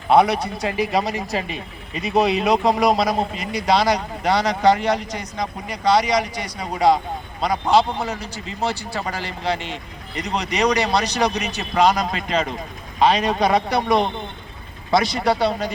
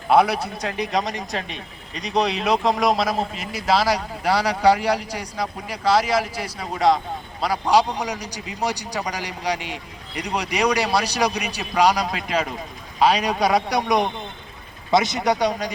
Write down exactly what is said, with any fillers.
ఆలోచించండి, గమనించండి. ఇదిగో ఈ లోకంలో మనము ఎన్ని దాన దాన కార్యాలు చేసినా, పుణ్య కార్యాలు చేసినా కూడా మన పాపముల నుంచి విమోచించబడలేము. కానీ ఇదిగో దేవుడే మనుషుల గురించి ప్రాణం పెట్టాడు. ఆయన యొక్క రక్తంలో పరిశుద్ధత ఉన్నది.